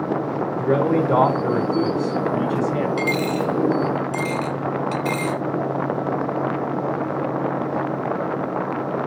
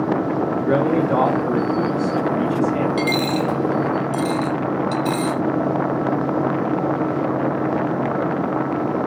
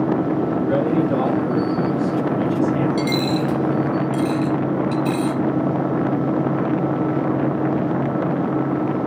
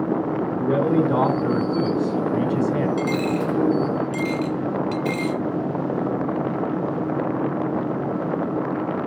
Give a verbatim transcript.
Readily doth her recluse reach his hand.